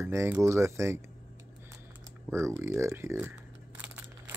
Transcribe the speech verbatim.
angles, I think. Where are we at here?